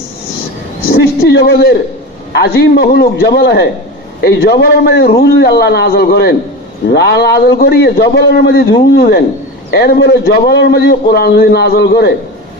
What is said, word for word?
সৃষ্টি জগতের আজিম মখলুক জবল হে, এই জবলের মধ্যে রুজু আল্লাহ নাযিল করেন, রা নাযিল করিয়ে জবলের মধ্যে রুজু দেন, এরপরে জবলের মধ্যে কোরআন যদি নাযিল করে